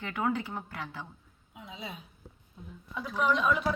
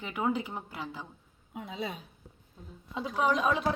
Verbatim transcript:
കേട്ടോണ്ടിരിക്കുമ്പോ പ്രാന്താവും ആണല്ലേ. അതിപ്പോ അവള് അവള്